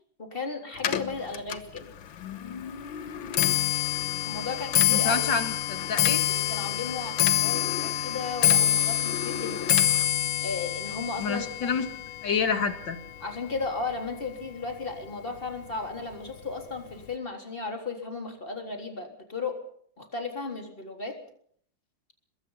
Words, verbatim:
وكان حاجة شبه الألغاز كده. الموضوع كان ما كبير سمعتش أوي، عنه تصدقي. كانوا عاملين معسكرات وحاجات كده، ولقوا مناطق كتير آه، إن هم ما انا عشان أصلا. كده مش متخيله حتى. عشان كده اه لما انت قلتي دلوقتي لا الموضوع فعلا صعب. انا لما شفته اصلا في الفيلم علشان يعرفوا يفهموا مخلوقات غريبة بطرق مختلفة مش بلغات،